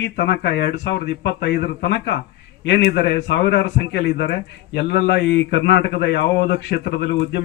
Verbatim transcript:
ಈ ತನಕ ಎರಡು ಸಾವಿರದ ಇಪ್ಪತ್ತೈದರ ತನಕ ಏನಿದ್ದಾರೆ ಸಾವಿರಾರು ಸಂಖ್ಯೆಯಲ್ಲಿ ಇದ್ದಾರೆ. ಎಲ್ಲೆಲ್ಲ ಈ ಕರ್ನಾಟಕದ ಯಾವುದೋ ಕ್ಷೇತ್ರದಲ್ಲಿ ಉದ್ಯಮ